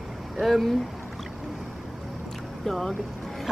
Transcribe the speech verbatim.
Um, dog.